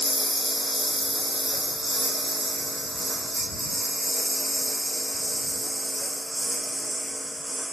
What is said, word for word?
(no speech)